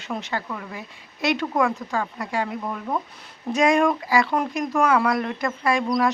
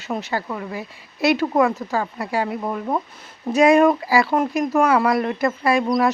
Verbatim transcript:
প্রশংসা করবে, এইটুকু অন্তত আপনাকে আমি বলবো। যাই হোক, এখন কিন্তু আমার লইট্টা ফ্রাই বোনা